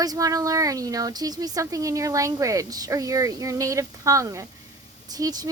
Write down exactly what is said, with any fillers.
always want to learn, you know, teach me something in your language or your, your native tongue. Teach me